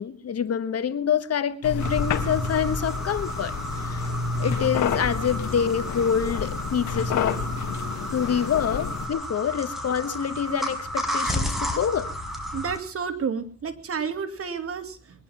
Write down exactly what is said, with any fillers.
Remembering those characters brings a sense of comfort. It is as if they hold pieces of who we were before responsibilities and expectations took over. That's so true. Like childhood favors